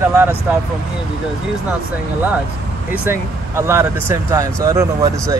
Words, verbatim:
a lot of stuff from him because he's not saying a lot. He's saying a lot at the same time, so I don't know what to say.